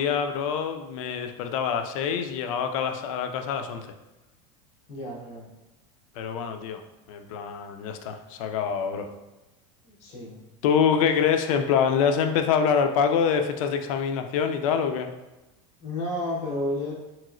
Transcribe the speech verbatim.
día, bro, me despertaba a las seis y llegaba a la casa a las once. Ya, ya. Pero bueno, tío, en plan, ya está, se ha acabado, bro. Sí. ¿Tú qué crees? En plan, ¿le has empezado a hablar al Paco de fechas de examinación y tal o qué? No, pero yo